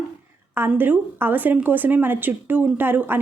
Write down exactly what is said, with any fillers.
అందరూ అవసరం కోసమే మన చుట్టూ ఉంటారు అని